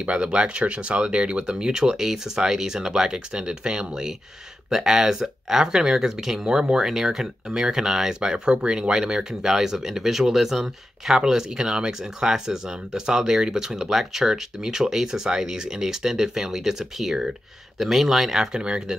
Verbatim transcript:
by the Black Church in solidarity with the mutual aid societies and the Black extended family. But as African Americans became more and more American Americanized by appropriating white American values of individualism, capitalist economics, and classism, the solidarity between the Black Church, the mutual aid societies, and the extended family disappeared. The mainline African American